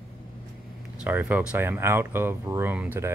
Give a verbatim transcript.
Sorry folks, I am out of room today.